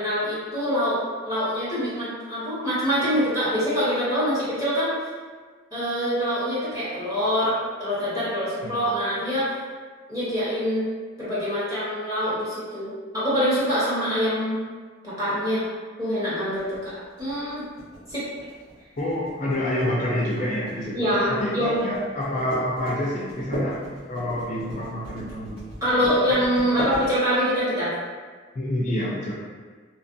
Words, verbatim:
Terang itu lauk lauknya itu bi mac apa, macem-macem gitu, Kak. Biasanya kalau kita tahu nasi pecel kan, eee, lauknya itu kayak telur, telur dadar, telur ceplok. Nah, dia nyediain berbagai macam lauk di situ. Aku paling suka sama ayam bakarnya, uh, enak banget tuh, Kak. Mmm, sip. Oh, ada ayam bakarnya juga ya di situ. Iya Tapi iya. lauknya apa apa aja sih? Bisa nggak kalau diinformasikan? Kalau yang apa, pecel Kawi itu tadi, Kak? Mhm, iya, betul.